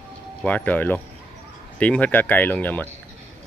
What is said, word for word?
Quá trời luôn. Tím hết cả cây luôn nha mình.